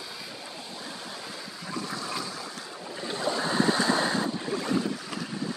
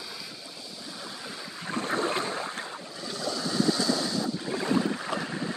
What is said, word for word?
(no speech)